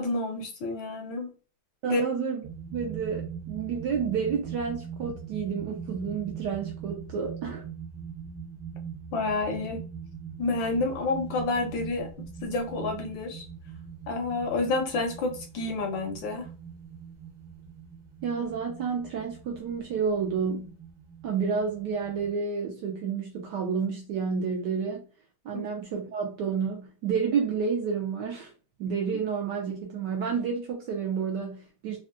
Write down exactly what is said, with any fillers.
olmuştun yani. Daha De- hazır bitmedi. Bir de deri trench coat giydim. Upuzun bir trench coat'tu. Bayağı iyi. Beğendim ama bu kadar deri sıcak olabilir. Ee, o yüzden trench coat giyme bence. Ya zaten trench coat'um şey oldu. Ha, biraz bir yerleri sökülmüştü, kablamıştı yani derileri. Annem çöpe attı onu. Deri bir blazer'ım var. Deri normal ceketim var. Ben deri çok severim bu arada. Bir